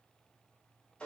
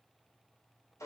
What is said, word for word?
(no speech)